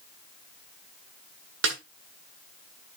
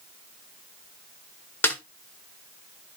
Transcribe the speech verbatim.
(no speech)